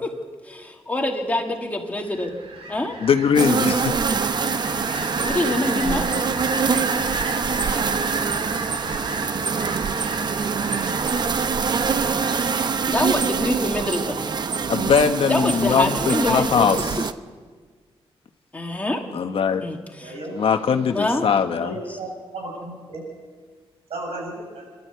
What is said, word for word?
Already died to be a president. Huh? The green. What is the name? That was the green medicine. Abandoned nothing house. Uh-huh. Like, my country is savage.